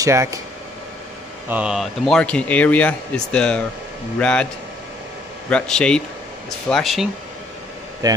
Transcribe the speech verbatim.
shack. Uh, the marking area is the red, red shape is flashing.